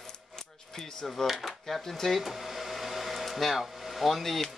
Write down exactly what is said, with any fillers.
fresh piece of uh, Kapton tape. Now, on the